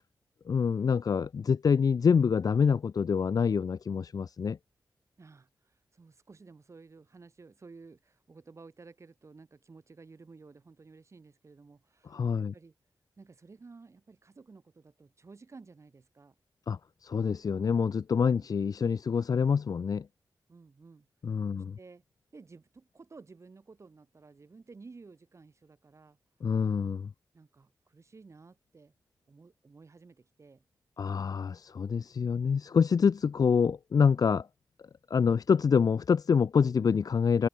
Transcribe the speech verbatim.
うん、なんか絶対に全部がダメなことではないような気もしますね。ああ、そう、少しでもそういう話を、そういうお言葉をいただけると、なんか気持ちが緩むようで本当に嬉しいんですけれども、やっはい。ぱり、なんかそれがやっぱり家族のことだと長時間じゃないですか。あ、そうですよね。もうずっと毎日一緒に過ごされますもんね。うんうん。うん。そして、で、自分とこと自分のことになったら、自分ってにじゅうよじかん一緒だから、うん。なんか苦しいなって思い思い始めてきて、ああ、そうですよね。少しずつこう、なんか、あの、一つでも二つでもポジティブに考えら